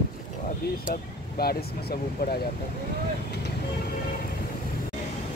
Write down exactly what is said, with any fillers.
तो अभी सब बारिश में सब ऊपर आ जाता है।